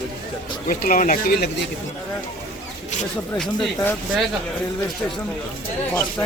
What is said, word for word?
ਇਸ ਤੋਂ ਇਲਾਵਾ ਨੈਕ ਵੀ ਲੱਗਦੀ ਹੈ ਕਿਤੇ? ਇਸ ਆਪਰੇਸ਼ਨ ਦੇ ਤਹਿਤ ਰੇਲਵੇ ਸਟੇਸ਼ਨ ਫਸਟ